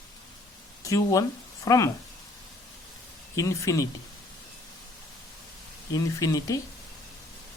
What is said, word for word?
Q one from infinity infinity